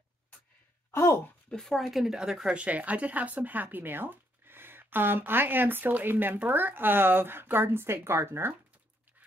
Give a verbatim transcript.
Oh, before I get into other crochet, I did have some happy mail. Um, I am still a member of Garden State Gardener.